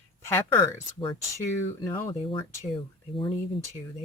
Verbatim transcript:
Peppers were two, no, they weren't two. They weren't even two. They